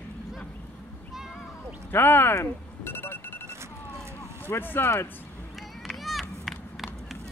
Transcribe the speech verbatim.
Time. Switch sides.